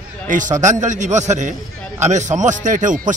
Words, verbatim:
श्रद्धांजलि दिवस रे आमे समस्त एठे